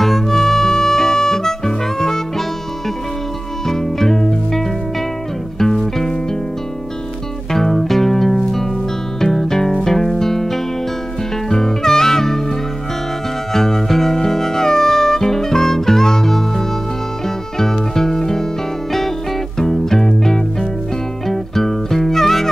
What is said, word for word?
(no speech)